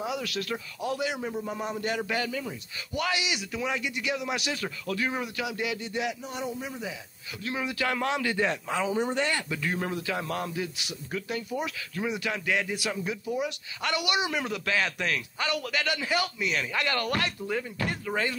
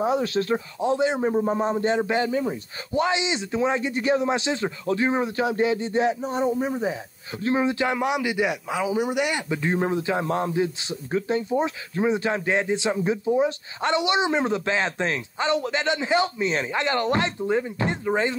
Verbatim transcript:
other sister, all they remember of my mom and dad are bad memories. Why is it that when I get together with my sister, oh, do you remember the time Dad did that? No, I don't remember that. Do you remember the time Mom did that? I don't remember that. But do you remember the time Mom did a good thing for us? Do you remember the time Dad did something good for us? I don't want to remember the bad things. I don't. That doesn't help me any. I got a life to live and kids to raise.